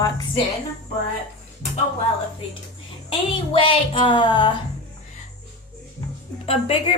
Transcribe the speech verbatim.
boxed in, but oh well if they do. Anyway, uh, a bigger